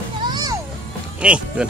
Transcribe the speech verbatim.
Nih, Bun.